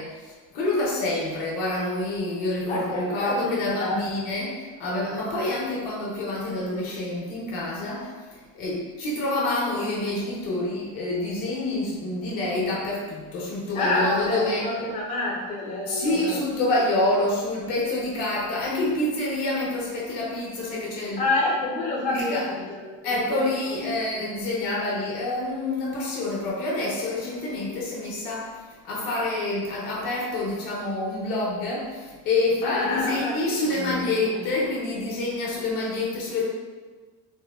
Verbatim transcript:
quello da sempre, guarda, noi, io ricordo, ricordo che da bambine, avevamo, ma poi anche quando più avanti da adolescenti in casa, eh, ci trovavamo io e i miei genitori eh, disegni di lei dappertutto, sul tovagliolo, dove... sì, sul tovagliolo, sul pezzo di carta, anche in pizzeria mentre aspetti la pizza, sai che c'è il... Ah, ecco, quello fa ecco lì, eh, disegnava lì, eh, una passione proprio. Adesso recentemente si è messa a fare, ha aperto diciamo un blog e fa i disegni sulle magliette, quindi disegna sulle magliette, sulle